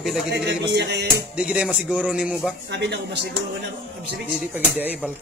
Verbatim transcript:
Lagi di di mas di gid masiguro nimo ba? Sabi na ko masiguro na. Di di pagid ay